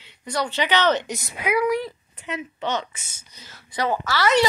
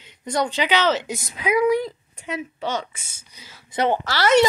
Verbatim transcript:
And self-checkout is apparently ten bucks. So I